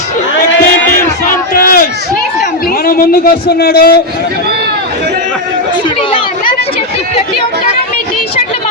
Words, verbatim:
మన ముందుకు వస్తున్నాడు.